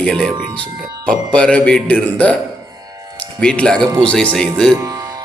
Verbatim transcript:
அப்படின்னு சொல்ற. பப்பரை வீட்டு இருந்தால் வீட்டில் அகப்பூசை செய்து